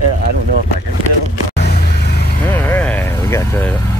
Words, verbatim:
I don't know if I can film. Alright, we got the